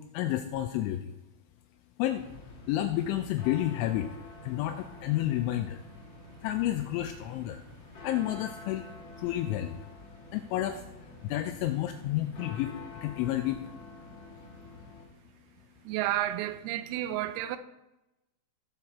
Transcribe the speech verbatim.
and responsibility. When love becomes a daily habit and not an annual reminder, families grow stronger and mothers feel truly valued. And perhaps that is the most meaningful gift you can ever give. Yeah, definitely. Whatever